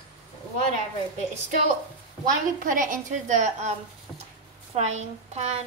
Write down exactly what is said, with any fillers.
whatever, but it's still, when we put it into the um, frying pan,